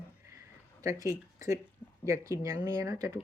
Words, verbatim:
จากที่คืออยากกินอย่างนี้เนาะจะทุก